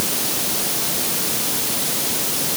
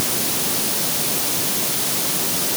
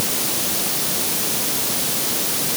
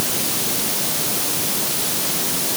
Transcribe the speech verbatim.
(no speech)